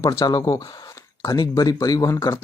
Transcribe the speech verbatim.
पर चालकों खनिज भरी परिवहन करते